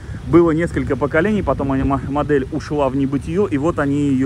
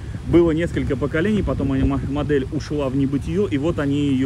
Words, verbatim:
Было несколько поколений, потом модель ушла в небытие, и вот они ее